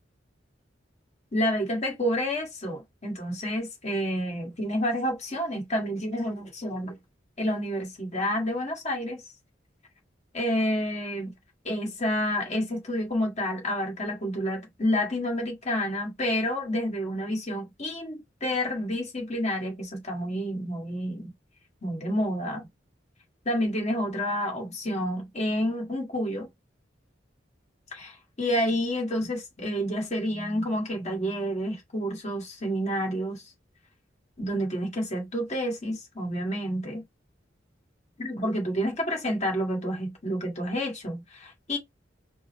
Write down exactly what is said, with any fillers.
La beca te cubre eso. Entonces, eh, tienes varias opciones. También tienes una opción en la Universidad de Buenos Aires. Eh, esa, ese estudio como tal abarca la cultura latinoamericana, pero desde una visión interdisciplinaria, que eso está muy, muy, muy de moda. También tienes otra opción en un Cuyo. Y ahí entonces eh, ya serían como que talleres, cursos, seminarios, donde tienes que hacer tu tesis, obviamente, porque tú tienes que presentar lo que tú has, lo que tú has hecho. Y